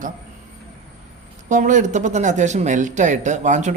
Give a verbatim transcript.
അപ്പോൾ നമ്മൾ എടുത്തപ്പോൾ തന്നെ അത്യാവശ്യം മെൽറ്റായിട്ട് വാങ്ങിച്ചോണ്ട്